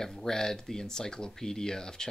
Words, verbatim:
I've read the Encyclopedia of Czech